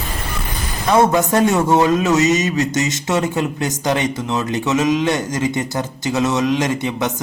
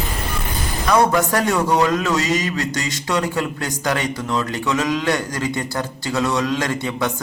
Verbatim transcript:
ನಾವು ಬಸ್ಸಲ್ಲಿ ಹೋಗುವ ಒಳ್ಳೆ ವೈಬ್ ಇತ್ತು, ಹಿಸ್ಟಾರಿಕಲ್ ಪ್ಲೇಸ್ ತರ ಇತ್ತು ನೋಡ್ಲಿಕ್ಕೆ. ಒಳ್ಳೊಳ್ಳೆ ರೀತಿಯ ಚರ್ಚ್ಗಳು, ಒಳ್ಳೆ ರೀತಿಯ ಬಸ್